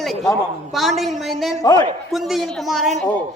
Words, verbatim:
பாண்டியின் மைந்தன் குந்தியின் குமாரன்